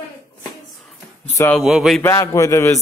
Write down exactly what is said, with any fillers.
So we'll be back with the results.